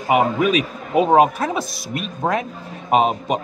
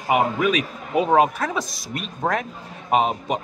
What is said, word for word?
Um, really, overall, kind of a sweet bread, uh, but